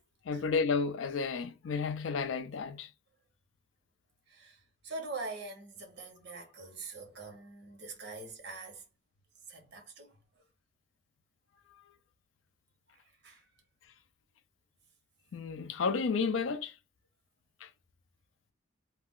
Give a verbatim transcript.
Everyday love as a miracle, I like that. So do I, and sometimes miracles uh, come disguised as setbacks too. Hmm, how do you mean by that?